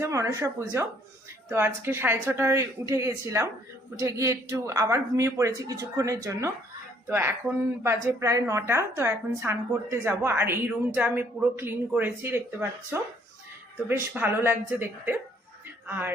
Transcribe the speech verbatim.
মনসা পুজো। তো আজকে সাড়ে ছটায় উঠে গেছিলাম, উঠে গিয়ে একটু আবার ঘুমিয়ে পড়েছি কিছুক্ষণের জন্য। তো এখন বাজে প্রায় নটা। তো এখন স্নান করতে যাব। আর এই রুমটা আমি পুরো ক্লিন করেছি, দেখতে পাচ্ছ। তো বেশ ভালো লাগছে দেখতে। আর